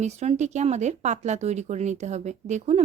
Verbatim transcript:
মিশ্রণটিকে আমাদের পাতলা তৈরি করে নিতে হবে। দেখুন